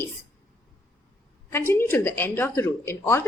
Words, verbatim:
Continue till the end of the row. In all the